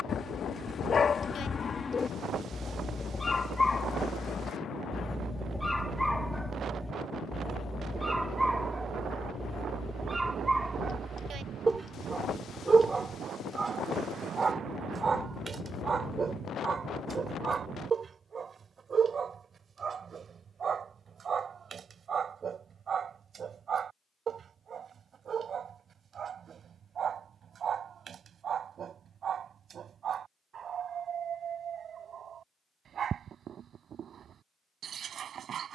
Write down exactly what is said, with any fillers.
(no speech)